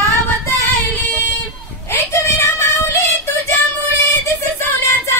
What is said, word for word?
एक विरा माऊली तुझ्यामुळे दिस सोन्याचा